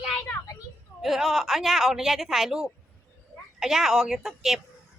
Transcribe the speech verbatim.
ยายดอกอันนี้เออเอาเอาหญ้าออกนะยายจะถ่ายรูปเอาหญ้าออกอย่าต้องเก็บ